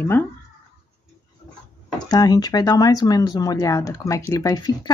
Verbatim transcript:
Tá, a gente vai dar mais ou menos uma olhada como é que ele vai ficar.